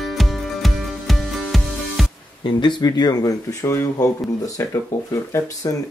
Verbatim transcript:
In this video I'm going to show you how to do the setup of your Epson